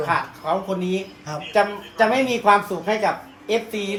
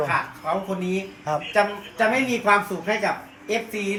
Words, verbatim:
ค่ะเขาคนนี้จะจะไม่มีความสุขให้กับ เอฟ ซี